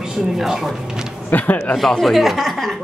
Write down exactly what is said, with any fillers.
That's also you.